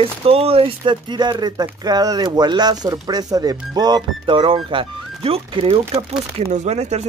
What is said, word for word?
Es toda esta tira retacada de Voilà, sorpresa de Bob Toronja. Yo creo, capos, que nos van a estar